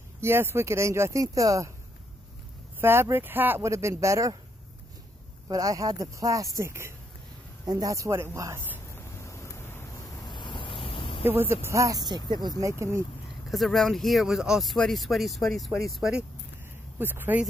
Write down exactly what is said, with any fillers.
Yes, Wicked Angel. I think the fabric hat would have been better, but I had the plastic, and that's what it was. It was the plastic that was making me, because around here it was all sweaty, sweaty, sweaty, sweaty, sweaty. It was crazy.